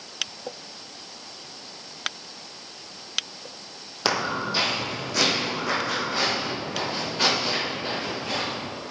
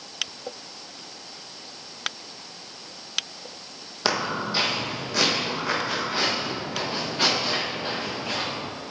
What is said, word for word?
(no speech)